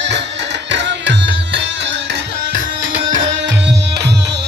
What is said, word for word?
(no speech)